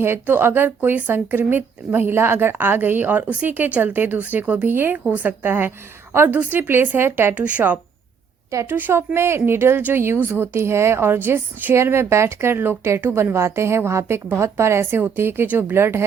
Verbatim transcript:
है। तो अगर कोई संक्रमित महिला अगर आ गई और उसी के चलते दूसरे को भी ये हो सकता है। और दूसरी प्लेस है टैटू शॉप। टैटू शॉप में नीडल जो यूज़ होती है और जिस चेयर में बैठकर लोग टैटू बनवाते हैं वहाँ पे बहुत बार ऐसे होती है कि जो ब्लड है